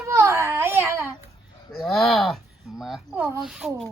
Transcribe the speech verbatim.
บ่อยอ่ะเออมาโอ้โห